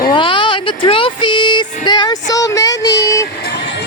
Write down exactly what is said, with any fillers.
Wow, and the trophies! There are so many!